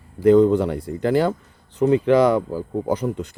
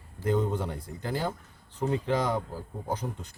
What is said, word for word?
দেওয়া হইব জানাইছে। এটা নিয়ে শ্রমিকরা খুব অসন্তুষ্ট।